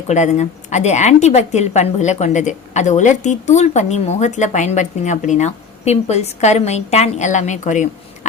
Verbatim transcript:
கூடாதுங்க. அது ஆன்டிபாக்டீரியல் பண்புகளை கொண்டது. அதை உலர்த்தி தூள் பண்ணி முகத்துல பயன்படுத்தினீங்க அப்படின்னா பிம்பிள்ஸ், கருமை, டேன் எல்லாமே குறையும்.